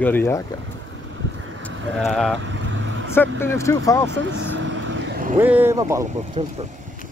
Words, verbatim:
Got a Yaka. Uh, September two thousand with a bulb of tilted.